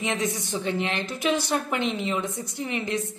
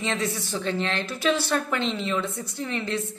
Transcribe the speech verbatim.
This is Sukanya. YouTube channel start பண்ணி இன்னையோட sixty-nine days